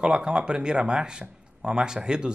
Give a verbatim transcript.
colocar uma primeira marcha, uma marcha reduzida,